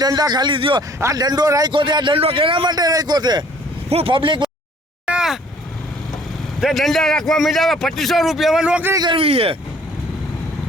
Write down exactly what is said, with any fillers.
દંડા ખાલી દો. આ દંડો રાખ્યો છે, આ દંડો કેના માટે રાખ્યો છે? હું પબ્લિક તે દંડા રાખવા માંડ્યા, પચીસો રૂપિયામાં નોકરી કરવી છે.